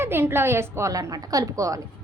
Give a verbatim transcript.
దీంట్లో వేసుకోవాలన్నమాట, కలుపుకోవాలి.